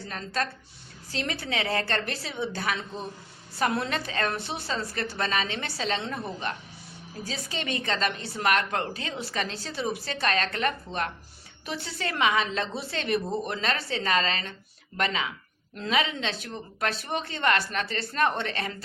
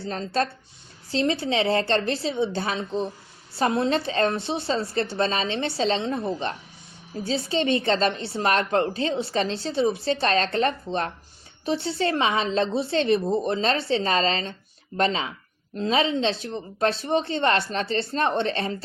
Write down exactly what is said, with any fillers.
प्रजनन तक सीमित न रहकर विश्व उद्यान को समुन्नत एवं सुसंस्कृत बनाने में संलग्न होगा। जिसके भी कदम इस मार्ग पर उठे उसका निश्चित रूप से कायाकल्प हुआ। तुच्छ से महान, लघु से विभु और नर से नारायण बना। नर पशुओं की वासना, तृष्णा और अहंता